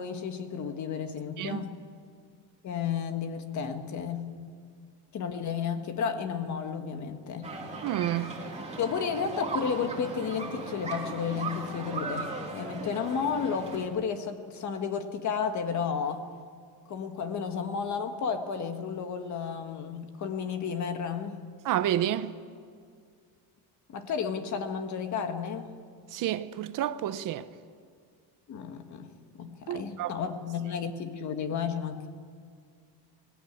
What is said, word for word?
i ceci crudi, per esempio, che è divertente, che non li devi neanche, però in ammollo ovviamente. Mm. Io pure in realtà pure le polpette di lenticchie le faccio con le lenticchie crude, le metto in ammollo, quelle pure che so- sono decorticate, però comunque almeno si ammollano un po' e poi le frullo col, um, col mini primer. Ah, vedi? Ma tu hai ricominciato a mangiare carne? Sì, purtroppo sì. Mm, ok, no, Purtroppo vabbè, non è sì. che ti giudico, eh, ci manca.